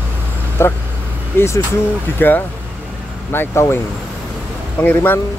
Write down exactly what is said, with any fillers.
truk Isuzu Giga naik towing. Pengiriman